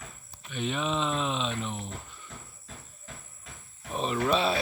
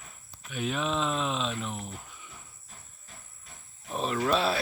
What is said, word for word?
Ayan, oh. Alright.